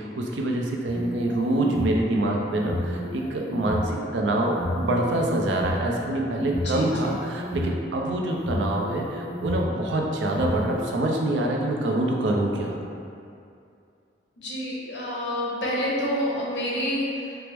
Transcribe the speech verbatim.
उसकी वजह से कहीं न कहीं रोज़ मेरे दिमाग में ना एक मानसिक तनाव बढ़ता सा जा रहा है। ऐसा नहीं पहले कम जी, था, जी। लेकिन अब वो जो तनाव है, वो ना बहुत ज़्यादा बढ़ रहा है। अब समझ नहीं आ रहा है कि मैं करूँ तो करूँ क्या? जी, अ, पहले तो अ, मेरी